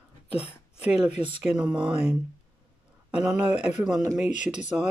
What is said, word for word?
the feel of your skin on mine. And I know everyone that meets you desires